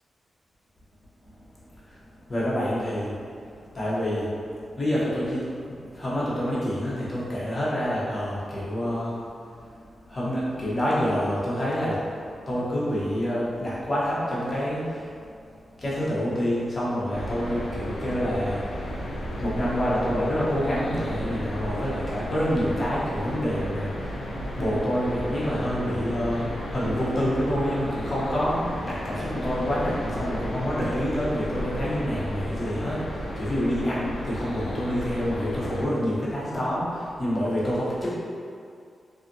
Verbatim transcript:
Về các bạn thì tại vì lý do tụi tôi chỉ hôm đó tụi tôi nói chuyện á, thì tôi kể hết ra là ờ kiểu ờ, hôm nay kiểu đó giờ tôi thấy là tôi cứ bị ờ, đặt quá thấp trong cái cái thứ tự ưu tiên, xong rồi là tôi kiểu kêu là một năm qua là tôi vẫn rất là cố gắng để này nọ, với lại cả có rất nhiều cái kiểu vấn đề này bộ tôi cảm giác là hơi bị ờ, hơi bị vô tư với tôi, nhưng mà không có đặt cảm xúc của tôi quá nặng, xong rồi cũng không có để ý tới việc tôi thấy như nào này gì hết. Kiểu ví dụ đi ăn thì không buộc tôi đi theo, mà tôi phủ rất nhiều cái task đó, nhưng bởi vì tôi không thích